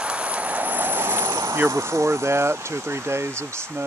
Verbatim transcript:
Year before that, two or three days of snow.